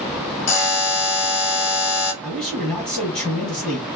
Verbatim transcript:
I wish you were not so tremendously